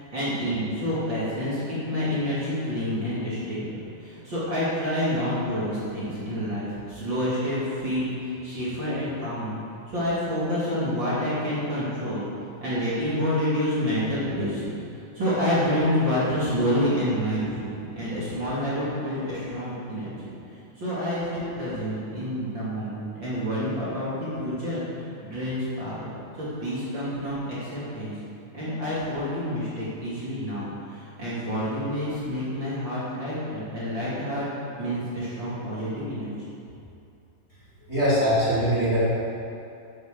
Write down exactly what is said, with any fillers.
and clean. So patience keep my energy clean and steady. So I try not to rush things in life. Slow steps feel safer and calmer. So I focus on what I can control and letting go reduce mental pressure. So I drink water slowly and mindfully, and a small habit build a strong energy. So I stay present in the moment, and worrying about the future drains power. So peace comes from acceptance, and I forgive mistake easily now. And forgiveness make my heart lighter, and light heart means a strong positive energy. Yes, absolutely. That